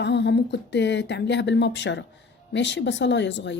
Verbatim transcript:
اه ممكن تعمليها بالمبشره، ماشي، بصلايه صغيره.